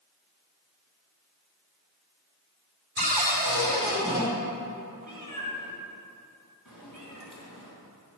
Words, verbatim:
(no speech)